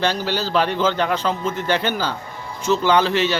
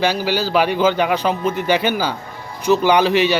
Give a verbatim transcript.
Bank balance, বাড়িঘর, জায়গা সম্পত্তি দেখেন না, চোখ লাল হয়ে যাবে।